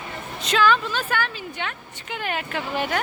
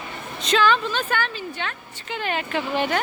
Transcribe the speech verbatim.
Şu an buna sen bineceksin. Çıkar ayakkabıları.